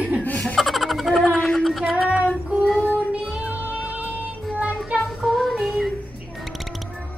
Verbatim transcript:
Lancang kuning, lancang kuning.